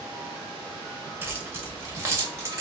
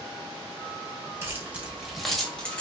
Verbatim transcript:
(no speech)